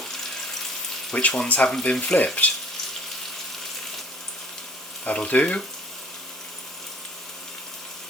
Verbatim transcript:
Which ones haven't been flipped? That'll do.